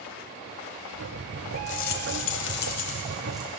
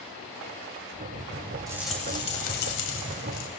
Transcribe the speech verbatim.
(no speech)